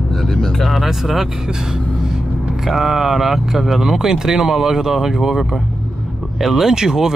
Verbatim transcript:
É ali mesmo. Caralho, será que... Caraca, velho. Nunca entrei numa loja da Land Rover, pá. É Land Rover.